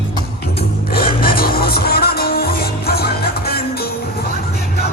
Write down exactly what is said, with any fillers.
(no speech)